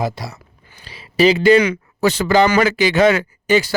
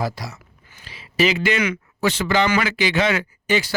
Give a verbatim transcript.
था। एक दिन उस ब्राह्मण के घर एक